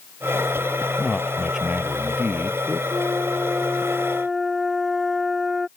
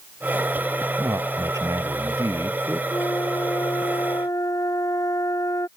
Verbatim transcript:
Not much matter indeed, but